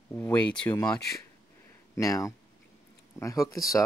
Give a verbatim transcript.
way too much. Now, when I hook this up,